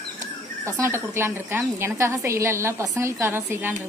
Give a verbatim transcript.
பசங்கள்கிட்ட கொடுக்கலான்னு இருக்கேன். எனக்காக செய்யல, எல்லாம் பசங்களுக்காக தான் செய்யலான்னு இருக்கேன்.